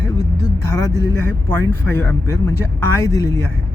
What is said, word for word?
विद्युत धारा दिलेली आहे पॉईंट फाईव्ह अँपिअर म्हणजे आय दिलेली आहे.